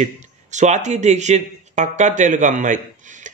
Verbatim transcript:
స్వాతి దీక్షిత్ పక్కా తెలుగు అమ్మాయి.